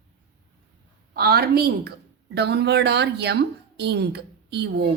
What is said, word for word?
Arming, downward or M, ing, E O.